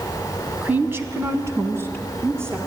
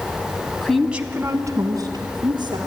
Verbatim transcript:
cream chicken on toast inside.